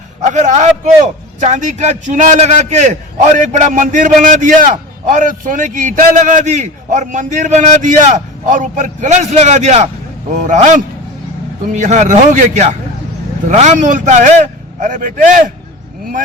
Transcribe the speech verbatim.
अगर आपको चांदी का चूना लगा के और एक बड़ा मंदिर बना दिया और सोने की ईटा लगा दी और मंदिर बना दिया और ऊपर कलश लगा दिया तो राम तुम यहाँ रहोगे क्या? तो राम बोलता है, अरे बेटे मैं